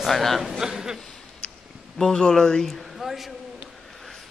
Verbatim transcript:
Voilà. Bonjour Laurie. Bonjour.